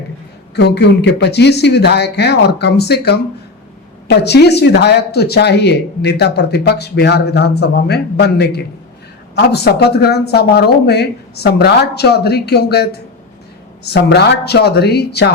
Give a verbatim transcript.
क्योंकि उनके पच्चीस ही विधायक हैं और कम से कम पच्चीस विधायक तो चाहिए नेता प्रतिपक्ष बिहार विधानसभा में बनने के लिए। अब शपथ ग्रहण समारोह में सम्राट चौधरी क्यों गए थे? सम्राट चौधरी चाह